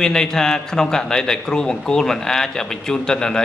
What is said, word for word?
ในทางขนมกะไหนแต่ครูบางกูมันอาจจะเป็นจุนตันอะไร